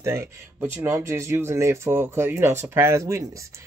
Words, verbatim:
thing. But, you know, I'm just using it for, cause, you know, surprise witness.